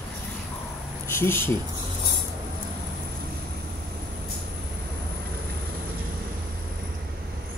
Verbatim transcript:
xixi.